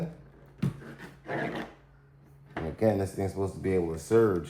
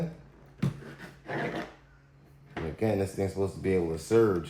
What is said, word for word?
And again, this thing's supposed to be able to surge.